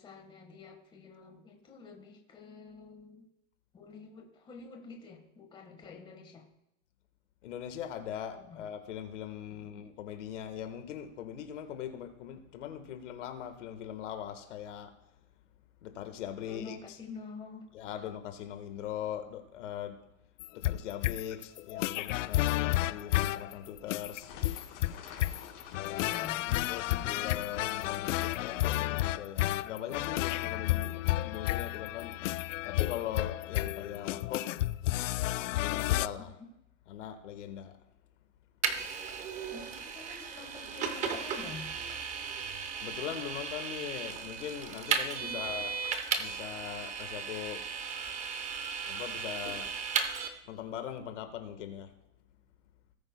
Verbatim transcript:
Misalnya dia film itu lebih ke Bollywood, Hollywood gitu ya, bukan ke Indonesia. Indonesia ada eh, film-film komedinya ya, mungkin komedi, cuman komedi, komedi, komedi- cuman film-film lama, film-film lawas kayak The Tarik Dono Jabrik, Kasino. ya Dono Kasino Indro, Do- eh, The Tarik Jabrik yang dimana yang si Menggunakan Tutors, eh, terus film komedi kayak di Indonesia ya nggak banyak sih film komedi Indonesia yang ditonton, tapi kalau yang kayak Warkop pasti suka lah karena legenda. Oh, Kebetulan belum nonton nih, mungkin nanti kayaknya bisa bisa kasih aku apa, bisa nonton bareng kapan mungkin ya.